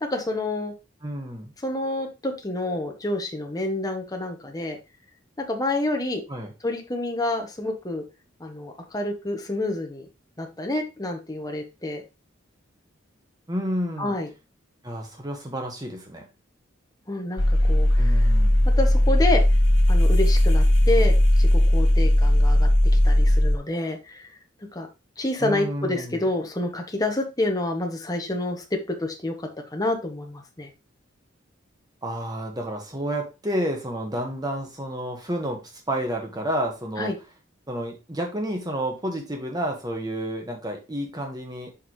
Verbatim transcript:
なんかその、うん。その時の上司の面談かなんかで、なんか前よりはい。取り組みがすごくあの、明るくスムーズになったねなんて言われて。うーん。はい。いや、それは素晴らしいですね。うん、なんかこう、うーん。またそこであの嬉しくなって、自己肯定感が上がってきたりするので、なんか小うーさな一歩ですけん。ど、その書き出すっていうのはまず最初のステップとして良かったかなと思いますね。ああ、だからそうやって、そのだんだんその負のスパイラルから、そのはい。その逆にそのポジティブなそういうなんかいい感じに